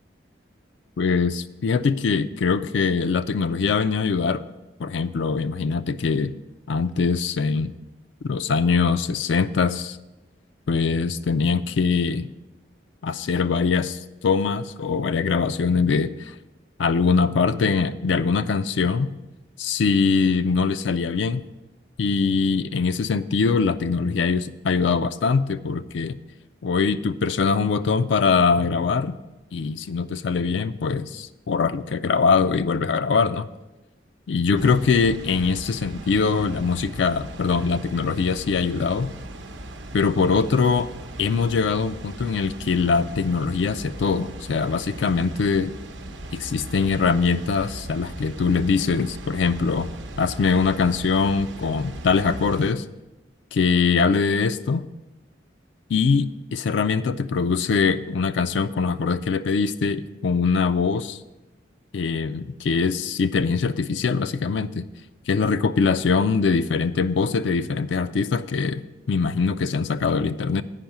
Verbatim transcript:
Pues fíjate que creo que la tecnología ha venido a ayudar. Por ejemplo, imagínate que antes, en los años sesenta, pues tenían que hacer varias tomas o varias grabaciones de alguna parte de alguna canción si no les salía bien. Y en ese sentido, la tecnología ha ayus- ha ayudado bastante porque hoy tú presionas un botón para grabar y si no te sale bien, pues borras lo que has grabado y vuelves a grabar, ¿no? Y yo creo que en este sentido la música, perdón, la tecnología sí ha ayudado, pero por otro hemos llegado a un punto en el que la tecnología hace todo. O sea, básicamente existen herramientas a las que tú les dices, por ejemplo, hazme una canción con tales acordes que hable de esto y esa herramienta te produce una canción con los acordes que le pediste, con una voz eh, que es inteligencia artificial, básicamente, que es la recopilación de diferentes voces de diferentes artistas que me imagino que se han sacado del internet.